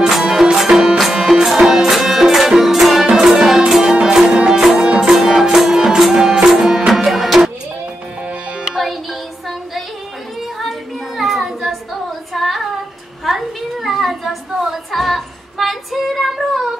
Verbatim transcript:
जस्तो छ मान्छे राम्रो